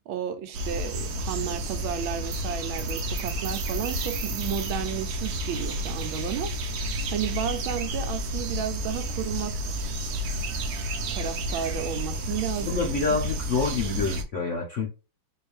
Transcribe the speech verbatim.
O, işte, hanlar, pazarlar vs.ler böyle sokaklar falan çok modernleşmiş geliyor şu anda bana. Hani, bazen de aslında biraz daha korumak taraftarı olmak mı Bu lazım? da birazcık zor gibi gözüküyor ya. Çün